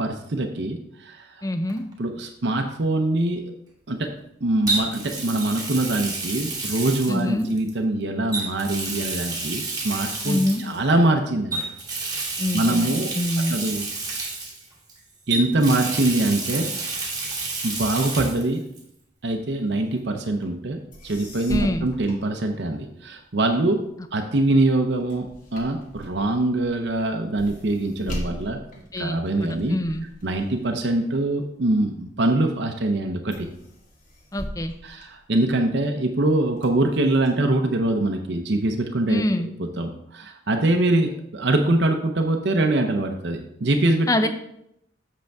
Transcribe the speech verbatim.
పరిస్థితులకి హుహు. ఇప్పుడు స్మార్ట్ ఫోన్‌ని అంటే హ్మ్. మ అంటే మనం అనుకున్న దానికి రోజువారీ హుహు. జీవితం ఎలా మారింది అనే దానికి స్మార్ట్ ఫోన్ హుహు. చాలా మార్చిందండి. నిజమే. మనము హ్మ్. అసలు ఎంత మార్చింది అంటే బాగుపడ్డది అయితే తొంభై శాతం ఉంటే చెడిపోయింది హ్మ్. మాత్రం పది శాతం అండి. వాళ్ళు అ అతి వినియోగము ఆహ్, రాంగ్‌గా దాన్ని ఉపయోగించడం వల్ల ఖరాబయింది ఉపయోగించుకోవడం. గానీ హ్మ్. తొంభై శాతం హ్మ్. పనులు ఫాస్ట్ అయినాయండి ఒకటి. ఓకే. ఎందుకంటే, ఇప్పుడు ఒక ఊరికెళ్ళాలంటే రూట్ తెలవదు మనకి. జీపీఎస్ పెట్టుకొని డైరెక్ట్ హ్మ్. వెళ్ళిపోతాం. అదే మీరు అడుక్కుంటా, అడుక్కుంటా పోతే రెండు గంటలు పడతది. జీపీఎస్ పెట్టుకొని అదే.